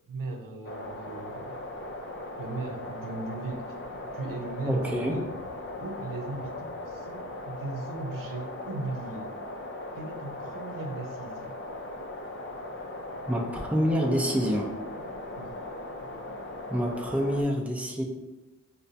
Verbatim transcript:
mer, heu, de de mer, du du vide. Puis et le numéro OK. deux, où les habitants sont des objets oubliés. Quelle est ta première décision? Ma première décision. Ouais. Ma première déci